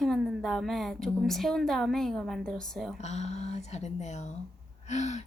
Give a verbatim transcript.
이렇게 만든 다음에 조금 음. 세운 다음에 이걸 만들었어요. 아, 잘했네요.